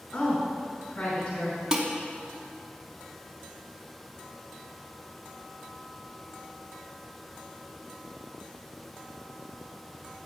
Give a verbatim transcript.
Oh, cried the Terror.